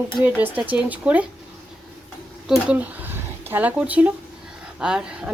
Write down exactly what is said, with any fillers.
ধুয়ে ড্রেসটা চেঞ্জ করে তুলতুল খেলা করছিল আর